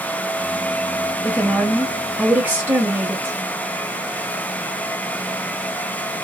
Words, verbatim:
With an army, I would exterminate it.